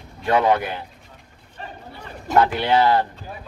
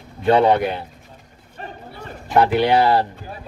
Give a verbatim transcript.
Jologen. Kadilian